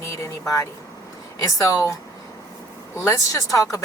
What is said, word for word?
need anybody. And so let's just talk about